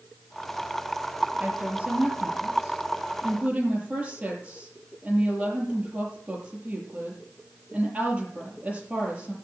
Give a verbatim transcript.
I turned to my accounts, including the first six and the eleventh and twelfth books of Euclid, and algebra as far as simple